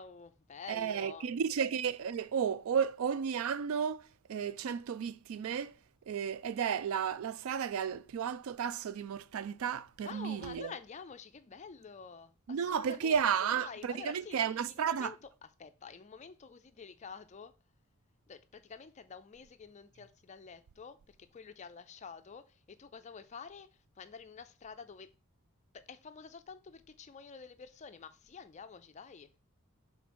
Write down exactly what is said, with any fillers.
Wow, eh, che bello. dice che eh, oh, o- ogni anno eh, cento vittime eh, ed è la, la strada che ha il più alto tasso di mortalità per Wow, ma allora mille. andiamoci, che bello! No, perché Assolutamente, ha, dai. Allora praticamente è sì, una in un strada. momento, aspetta, in un momento così delicato, da- praticamente è da un mese che non ti alzi dal letto, perché quello ti ha lasciato, e tu cosa vuoi fare? Vuoi andare in una strada dove è famosa soltanto perché ci muoiono delle persone, ma sì, andiamoci, dai.